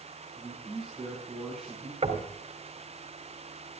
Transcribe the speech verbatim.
The peace therefore should be perfect.